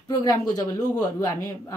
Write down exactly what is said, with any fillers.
प्रोग्रामको जब लोगोहरू हामी